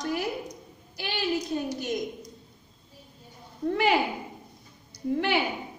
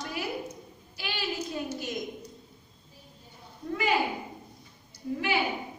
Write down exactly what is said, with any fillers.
पे ए लिखेंगे। मैं मैं